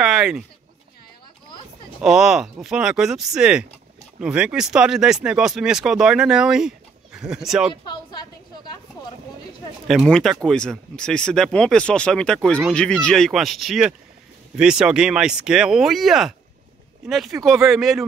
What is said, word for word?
carne. Ó, vou falar uma coisa pra você. Não vem com história de dar esse negócio pra minhas codornas não, hein? Se é pra usar tem que jogar fora. Como a gente vai jogar? É muita coisa. Não sei se der pra uma pessoa só é muita coisa. Vamos dividir aí com as tias. Ver se alguém mais quer. Olha! E não é que ficou vermelho